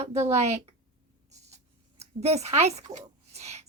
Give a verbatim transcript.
the like this high school.